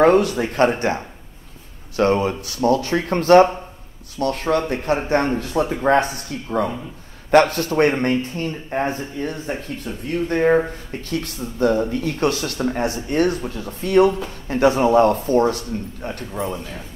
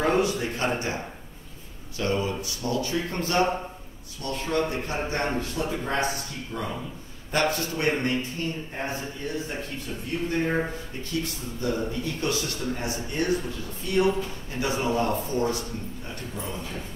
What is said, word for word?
grows, they cut it down. So a small tree comes up, small shrub, they cut it down, they just let the grasses keep growing. That's just a way to maintain it as it is. That keeps a view there. It keeps the, the, the ecosystem as it is, which is a field, and doesn't allow a forest in, uh, to grow in there.